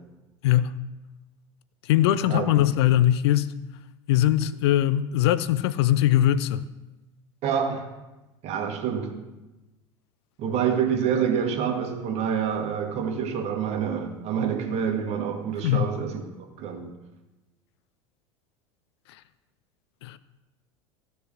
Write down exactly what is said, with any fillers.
Ja. Hier in Deutschland hat man das leider nicht. Hier ist, hier sind äh, Salz und Pfeffer sind hier Gewürze. Ja, ja, das stimmt. Wobei ich wirklich sehr, sehr gern scharf esse, von daher äh, komme ich hier schon an meine, an meine Quellen, wie man auch gutes scharfes Essen bekommen kann.